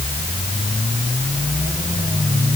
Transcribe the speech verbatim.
(no speech)